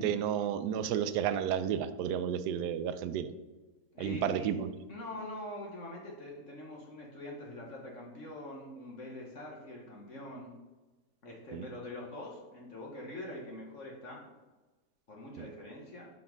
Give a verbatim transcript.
no, no son los que ganan las ligas, podríamos decir, de, de Argentina. Hay un par de equipos. Eh, no, no, últimamente te, tenemos un Estudiantes de La Plata campeón, un Vélez Arfiel campeón, este, mm. pero de los dos, entre Boca y River, el que mejor está, por mucha diferencia,